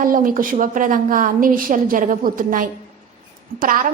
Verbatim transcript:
మీకు శుభప్రదంగా అన్ని విషయాలు జరగబోతున్నాయి. ప్రారంభ